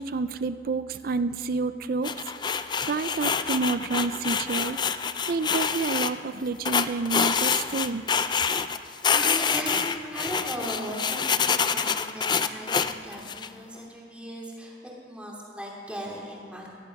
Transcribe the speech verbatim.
from flipbooks and zoetrops right up to modern C G I. We interview a lot of legendary inventors too. It must like getting in my